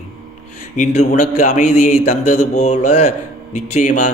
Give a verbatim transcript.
இன்று உனக்கு அமைதியை தந்தது போல நிச்சயமாக